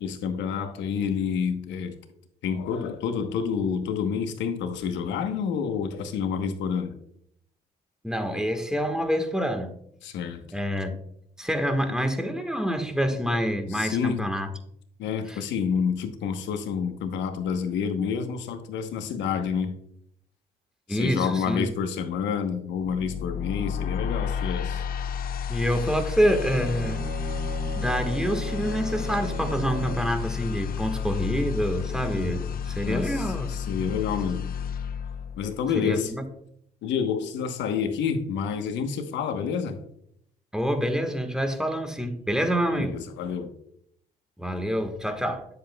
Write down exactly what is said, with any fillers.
Esse campeonato aí, ele é, tem todo, todo, todo, todo mês tem para vocês jogarem ou tipo assim, é uma vez por ano? Não, esse é uma vez por ano. Certo. É, se- é, ma- mas seria legal, né, se tivesse mais, mais Sim, campeonato. né? Tipo assim, um, tipo como se fosse um campeonato brasileiro mesmo, só que tivesse na cidade, né? Você joga Isso, uma vez sim. por semana ou uma vez por mês, seria legal se tivesse. E eu falar pra você, é, daria os times necessários para fazer um campeonato assim de pontos corridos, sabe? Seria Mas legal. seria legal mesmo. Mas então, Seria bem beleza. bacana. Diego, vou precisar sair aqui, mas a gente se fala, beleza? Ô, beleza, a gente vai se falando sim. Beleza, meu amigo? Beleza, valeu. Valeu, tchau, tchau.